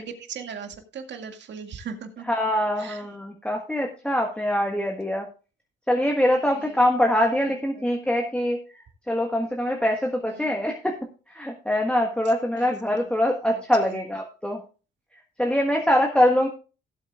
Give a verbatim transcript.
के पीछे लगा सकते हो कलरफुल। हाँ हाँ, काफी अच्छा आपने आइडिया दिया। चलिए, मेरा तो आपने काम बढ़ा दिया, लेकिन ठीक है कि चलो कम से कम मेरे पैसे तो बचे। है ना, थोड़ा सा मेरा घर थोड़ा अच्छा लगेगा अब तो। चलिए, मैं सारा कर लूँ।